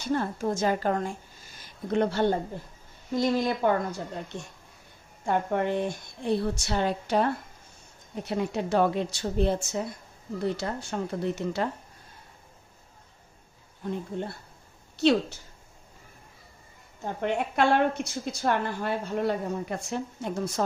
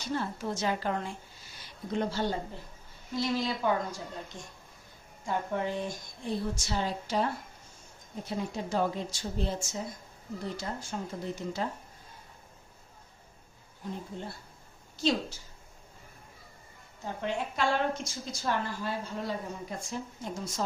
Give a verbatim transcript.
না, তো যার কারণে এগুলো ভাল লাগবে, মিলিয়ে মিলিয়ে পড়ানো যাবে আর কি। তারপরে এই হচ্ছে আর একটা, এখানে একটা ডগের ছবি আছে, দুইটা সম্ভবত দুই তিনটা, অনেকগুলা কিউট। তারপরে এক কালারও কিছু কিছু আনা হয়, ভালো লাগে আমার কাছে, একদম